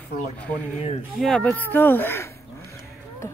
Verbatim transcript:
for like twenty years. Yeah, but still.